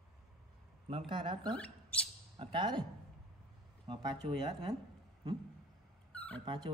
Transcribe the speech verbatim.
mâm cá đó có à, cá đi mà pa chui hết ngắn pa chui